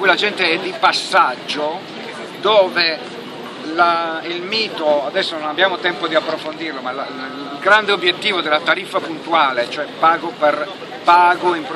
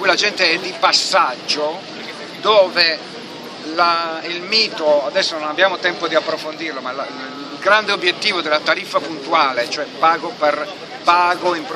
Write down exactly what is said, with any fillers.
La gente è di passaggio, dove la, il mito, adesso non abbiamo tempo di approfondirlo, ma la, il grande obiettivo della tariffa puntuale, cioè pago, per, pago in